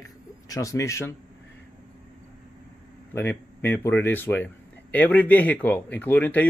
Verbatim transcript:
transmission. Let me, let me put it this way. Every vehicle, including Toyota,